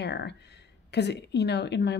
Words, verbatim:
Because, you know, in my